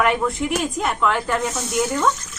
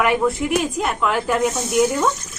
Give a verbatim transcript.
কড়াই বসিয়ে দিয়েছি আর কড়াইতে আমি এখন দিয়ে দেবো